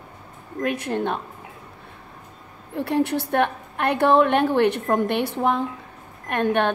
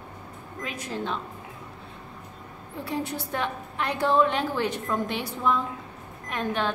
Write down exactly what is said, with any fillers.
regional. You can choose the I G O language from this one, and uh,